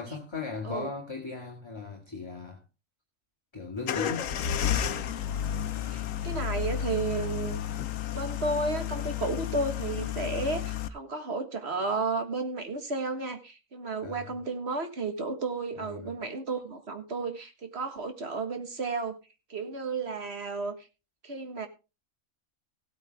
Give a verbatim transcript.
Chăm sóc khách hàng Ừ. có ca pê i không hay là chỉ là kiểu lương tín? Cái này á thì bên tôi á, công ty cũ của tôi thì sẽ không có hỗ trợ bên mảng sale nha. Nhưng mà qua À, công ty mới thì chỗ tôi, ờ, à, bên mảng tôi, bộ phận tôi thì có hỗ trợ bên sale. Kiểu như là khi mà